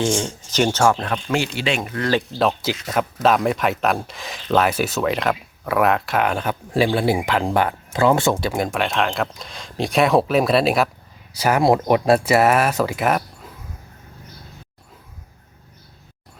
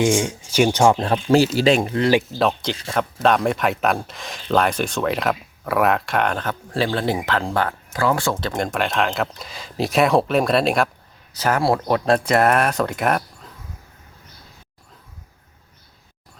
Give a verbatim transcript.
ชื่นชอบนะครับมีดอีเด้งเหล็กดอกจิกนะครับด้ามไม้ไผ่ตันลายสวยๆนะครับราคานะครับเล่มละ หนึ่งพัน บาทพร้อมส่งเก็บเงินปลายทางครับมีแค่หกเล่มแค่นั้นเองครับช้าหมดอดนะจ๊ะสวัสดีครับ